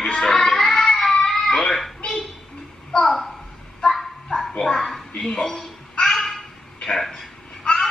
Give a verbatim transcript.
You start building. What? What? Cat.